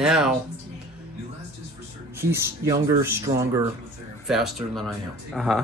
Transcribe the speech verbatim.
Now, he's younger, stronger, faster than I am. Uh-huh.